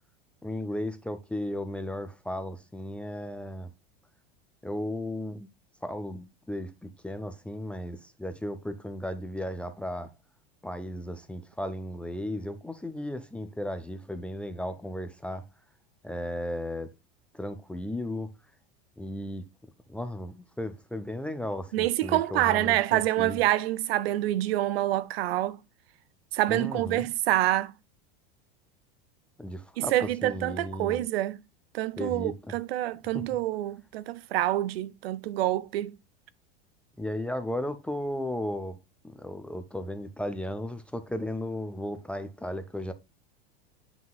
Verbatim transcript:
O inglês, que é o que eu melhor falo, assim, é. Eu falo desde pequeno, assim, mas já tive a oportunidade de viajar para países, assim, que falam inglês. Eu consegui, assim, interagir, foi bem legal conversar, é, tranquilo. E, nossa, foi, foi bem legal, assim, Nem se você vê que eu compara, né? realmente Fazer uma consigo. viagem sabendo o idioma local, sabendo Uhum, conversar. de Isso fato, evita tanta assim, coisa, tanto, evita. tanta, tanto, tanta fraude, tanto golpe. E aí agora eu tô. Eu, eu tô vendo italiano, eu tô querendo voltar à Itália, que eu já